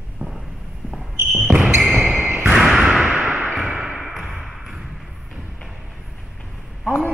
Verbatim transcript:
(no speech)